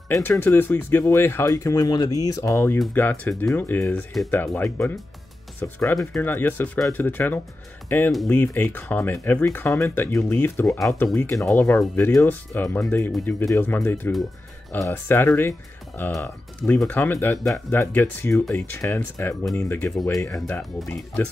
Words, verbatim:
Enter into this week's giveaway. How you can win one of these, all you've got to do is hit that like button, subscribe if you're not yet subscribed to the channel, and leave a comment. Every comment that you leave throughout the week in all of our videos, uh, Monday, we do videos Monday through uh, Saturday, uh, leave a comment, that, that, that gets you a chance at winning the giveaway, and that will be this